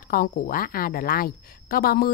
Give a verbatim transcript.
con của Adelaide. Câu ba mươi